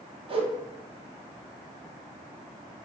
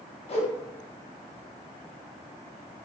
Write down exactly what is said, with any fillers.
(no speech)